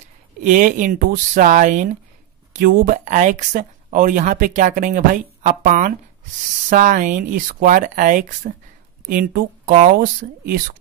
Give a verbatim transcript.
ए into sine cube x, और यहाँ पे क्या करेंगे भाई अपान sine square x into cos